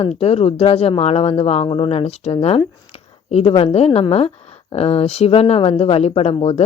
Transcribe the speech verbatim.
வந்துட்டு ருத்ராஜ மாலை வந்து வாங்கணும்னு நினச்சிட்டு இருந்தேன். இது வந்து நம்ம சிவனை வந்து வழிபடும் போது